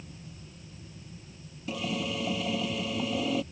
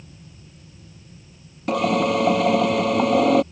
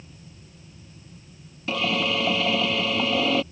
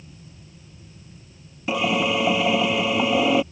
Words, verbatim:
(no speech)